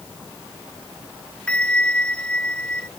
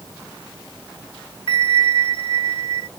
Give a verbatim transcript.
(no speech)